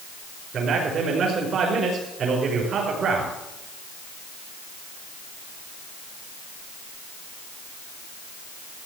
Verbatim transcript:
Come back with him in less than five minutes, and we'll give you half a crown.